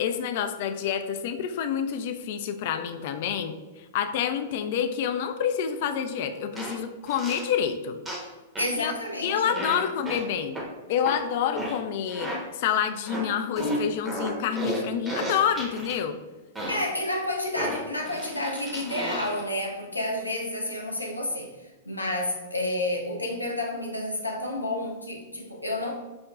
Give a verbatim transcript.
esse negócio da dieta sempre foi muito difícil pra mim também, até eu entender que eu não preciso fazer dieta, eu preciso comer direito. Exatamente. E eu adoro comer bem. Eu adoro comer saladinha, arroz, feijãozinho, carne, franguinho. Adoro, entendeu? É, e na quantidade, na quantidade ideal, né? Porque às vezes, assim, eu não sei você, mas é, o tempero da comida está tão bom que, tipo, eu não...